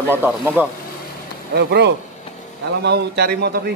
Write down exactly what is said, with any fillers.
Motor, monggo. Eh bro, kalau mau cari motor nih